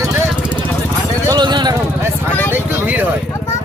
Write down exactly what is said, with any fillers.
চলো ওখানে রাখো, একটু ভিড় হয়।